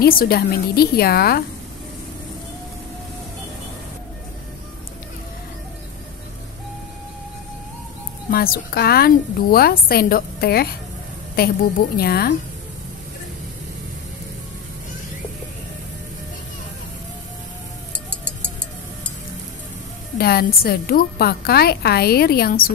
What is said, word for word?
Ini sudah mendidih ya. Masukkan dua sendok teh teh bubuknya. Dan seduh pakai air yang sudah